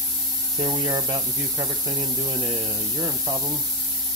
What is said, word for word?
Here we are about to do carpet cleaning, doing a urine problem.